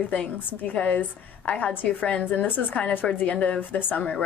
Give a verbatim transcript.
things because I had two friends, and this was kind of towards the end of the summer where